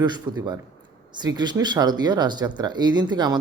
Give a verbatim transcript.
বৃহস্পতিবার শ্রীকৃষ্ণের শারদীয় রাসযাত্রা। এই দিন থেকে আমাদের